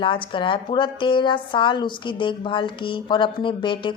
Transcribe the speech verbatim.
इलाज कराया। पूरा तेरह साल उसकी देखभाल की और अपने बेटे